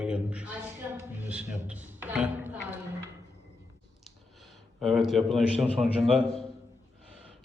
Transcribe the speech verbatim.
Gelmiş. Yenisini yaptım. Heh. Evet, yapılan işlem sonucunda